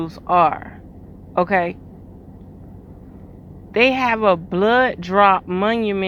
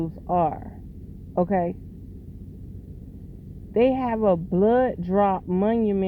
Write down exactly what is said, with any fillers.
are. Okay? They have a blood drop monument